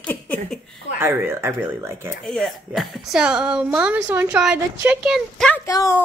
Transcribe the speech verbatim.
I really, I really like it. Yeah. Yeah. So, Mom is going to try the chicken taco.